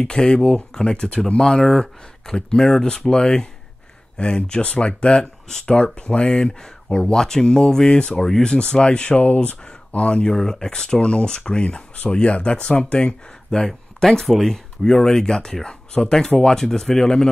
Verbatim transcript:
cable connected to the monitor. Click mirror display, and just like that, start playing or watching movies or using slideshows on your external screen. So yeah, that's something that thankfully we already got here. So thanks for watching this video. Let me know